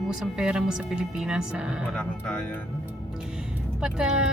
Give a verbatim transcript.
Ubus ang pera mo sa Pilipinas. Uh, Wala kang kaya. No? But, uh,